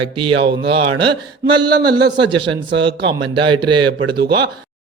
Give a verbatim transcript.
ചെയ്യാവുന്നതാണ്. നല്ല നല്ല സജഷൻസ് കമൻ്റ് ആയിട്ട് രേഖപ്പെടുത്തുക.